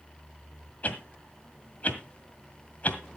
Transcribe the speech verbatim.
(no speech)